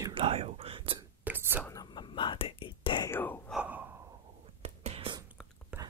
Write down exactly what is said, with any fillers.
몰라요.ずっとそのままでいてよ。